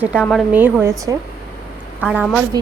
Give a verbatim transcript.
যেটা আমার মেয়ে হয়েছে। আর আমার